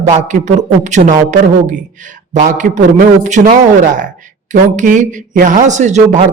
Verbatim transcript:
बांकीपुर उपचुनाव पर होगी। बांकीपुर में उपचुनाव हो रहा है क्योंकि यहां से जो भारत